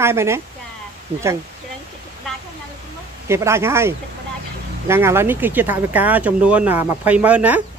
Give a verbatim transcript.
ai mày nè chẳng kịp ở đây hayยังอะไรนี่คือจะถ่ายไปกาจำนวนอ่ะมาไฟเมินนะ